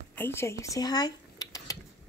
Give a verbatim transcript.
A J, you say hi.